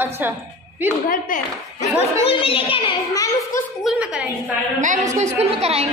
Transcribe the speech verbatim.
अच्छा फिर घर पे स्कूल में लेके आना है मैम, उसको स्कूल में कराएंगे मैम उसको स्कूल में कराएंगे